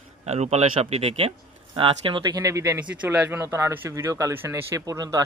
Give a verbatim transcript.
রূপালয় শপটি থেকে। আজকের মতো এখানে বিদায় নিচ্ছি, চলে আসবো নতুন আরও সব ভিডিও কালেকশন এসে পর্যন্ত